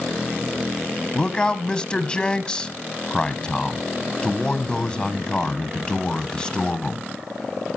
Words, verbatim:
"Look out, Mister Jenks!" cried Tom, to warn those on guard at the door of the storeroom.